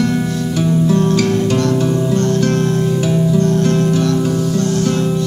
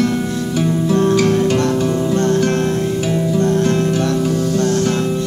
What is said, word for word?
(no speech)